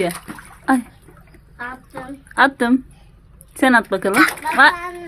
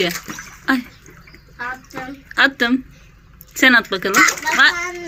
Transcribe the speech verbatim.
Ay. Attım. Attım. Sen at bakalım.